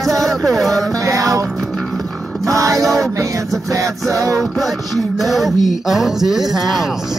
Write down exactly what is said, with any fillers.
a poor mouth. My old man's a fatso, but you know he owns his house.